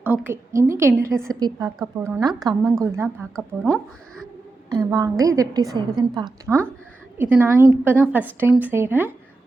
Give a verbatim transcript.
Okay. இன்னைக்கு என்ன recipe பார்க்க போறோம்னா, கம்மங்கூழ் தான் பார்க்க போறோம். அ வாங்க இது எப்படி செய்றதுன்னு பார்க்கலாம். இது நான் இப்ப தான் ஃபர்ஸ்ட் டைம் செய்றேன்.